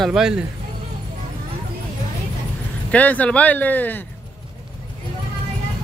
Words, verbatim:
Al baile. Quédense al baile.